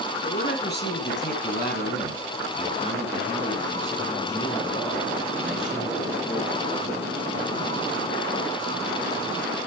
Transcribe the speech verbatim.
So then I proceeded to take the ladder in. I climbed the hill and started kneeling. I showed the